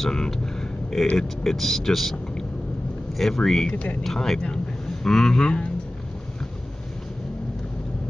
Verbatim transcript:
and it it's just every type. Mm-hmm.